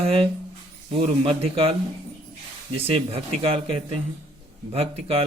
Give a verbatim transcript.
है पूर्व मध्यकाल, जिसे भक्ति काल कहते हैं। भक्ति काल